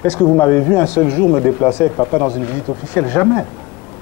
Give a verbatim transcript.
Est-ce que vous m'avez vu un seul jour me déplacer avec papa dans une visite officielle? Jamais.